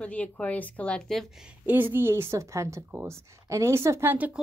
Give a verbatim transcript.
for the Aquarius Collective is the Ace of Pentacles. An Ace of Pentacles